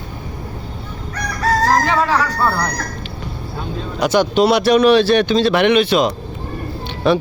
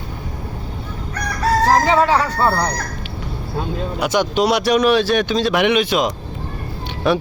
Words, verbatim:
আচ্ছা তোমার যেমন যে তুমি যে ভাইরাল হইছো